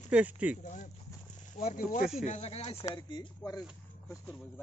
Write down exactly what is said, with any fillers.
Tasty.